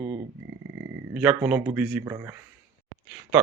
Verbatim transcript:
як воно буде зібране. Так,